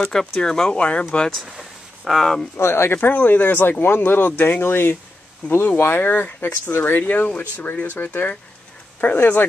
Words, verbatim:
hook up the remote wire, but um, like apparently there's like one little dangly blue wire next to the radio, which the radio's right there. Apparently there's like